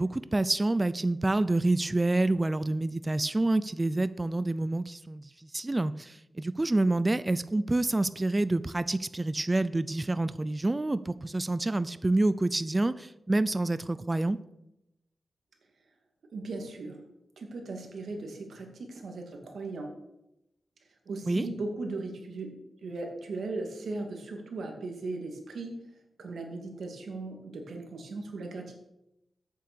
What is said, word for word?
Beaucoup de patients bah, qui me parlent de rituels ou alors de méditation hein, qui les aident pendant des moments qui sont difficiles. Et du coup, je me demandais, est-ce qu'on peut s'inspirer de pratiques spirituelles de différentes religions pour se sentir un petit peu mieux au quotidien, même sans être croyant? Bien sûr, tu peux t'inspirer de ces pratiques sans être croyant. Aussi, Oui, beaucoup de rituels servent surtout à apaiser l'esprit, comme la méditation de pleine conscience ou la gratitude.